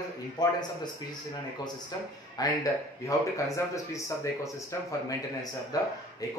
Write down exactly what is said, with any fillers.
Importance of the species in an ecosystem, and we have to conserve the species of the ecosystem for maintenance of the ecosystem.